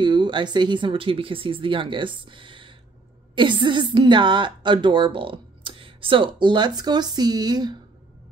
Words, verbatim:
two, I say he's number two because he's the youngest, is this not adorable? So let's go see